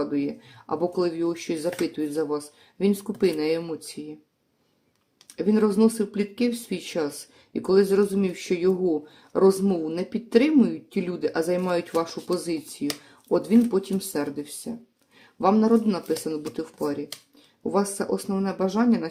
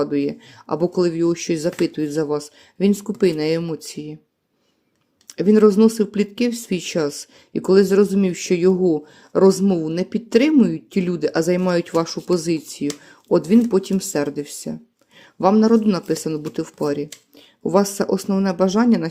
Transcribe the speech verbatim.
або коли в його щось запитують за вас, він скупий на емоції. Він розносив плітки в свій час, і коли зрозумів, що його розмову не підтримують ті люди, а займають вашу позицію, от він потім сердився. Вам на роду написано бути в парі. У вас це основне бажання на